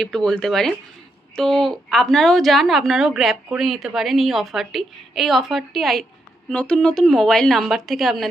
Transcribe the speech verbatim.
একটু বলতে পারেন। তো আপনারাও যান, আপনারাও গ্র্যাব করে নিতে পারেন এই অফারটি। এই অফারটি নতুন নতুন মোবাইল নাম্বার থেকে আপনাদের